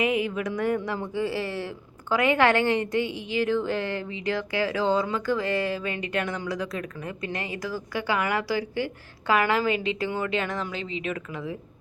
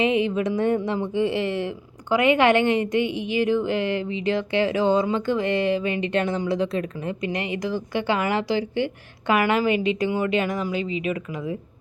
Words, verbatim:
ഇവിടുന്ന് നമുക്ക് കുറേ കാലം കഴിഞ്ഞിട്ട് ഈ ഒരു വീഡിയോ ഒക്കെ ഒരു ഓർമ്മക്ക് വേണ്ടിയിട്ടാണ് നമ്മളിതൊക്കെ എടുക്കുന്നത്. പിന്നെ ഇതൊക്കെ കാണാത്തവർക്ക് കാണാൻ വേണ്ടിയിട്ടും കൂടിയാണ് നമ്മൾ ഈ വീഡിയോ എടുക്കുന്നത്.